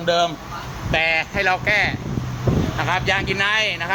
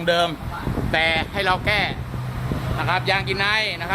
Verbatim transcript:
เดิมแต่ให้เราแก้นะครับยางกินไนนะครับ